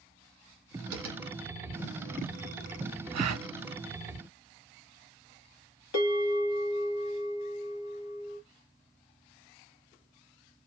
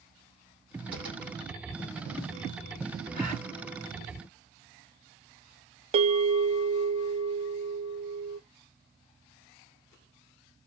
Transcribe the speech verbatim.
(no speech)